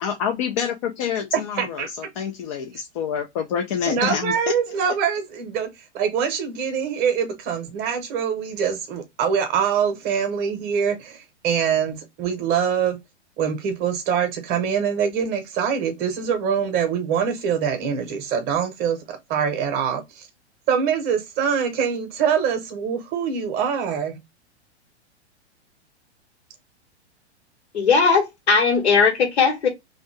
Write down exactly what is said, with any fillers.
I'll, I'll be better prepared tomorrow. So thank you, ladies, for, for breaking that no down. No worries, no worries. Like once you get in here, it becomes natural. We just, we're all family here. And we love when people start to come in and they're getting excited. This is a room that we want to feel that energy. So don't feel sorry at all. So Missus Sun, can you tell us who you are? Yes, I am Erica Cassidy.